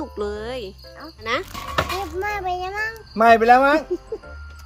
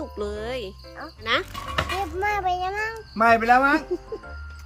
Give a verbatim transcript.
สุกเลยนะเก็บมาไปแล้วมั้งไม่ไปแล้วมั้ง